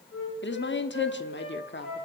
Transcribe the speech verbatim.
It is my intention, my dear Copperfield,